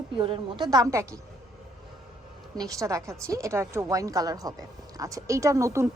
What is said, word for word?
পিওরের মধ্যে, দামটা কি? নেক্সটটা দেখাচ্ছি, এটা একটা ওয়াইন কালার হবে। আচ্ছা এইটা নতুন